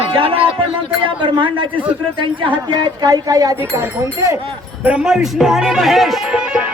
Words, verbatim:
ज्याला आपण म्हणतो या ब्रह्मांडाचे सूत्र त्यांच्या हाती आहेत. काही काही अधिकार कोणते? ब्रह्मा विष्णू आणि महेश